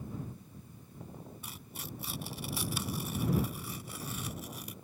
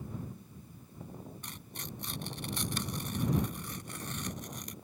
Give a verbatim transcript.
(no speech)